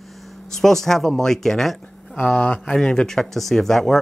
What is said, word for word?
It's supposed to have a mic in it. Uh, I didn't even check to see if that worked.